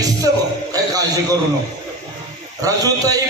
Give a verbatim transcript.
काही काळजी करू नको. रजूताई